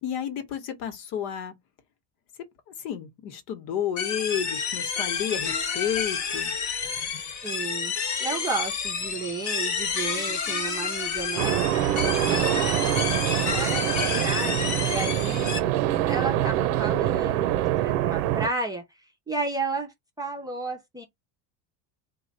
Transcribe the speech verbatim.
E aí depois você passou a você, assim, estudou eles, começou a ler a respeito? Sim, eu gosto de ler e de ver, eu tenho uma amiga minha e aí ela estava falando de ir pra praia, e aí ela falou assim